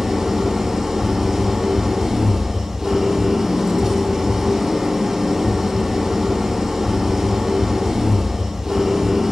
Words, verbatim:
(no speech)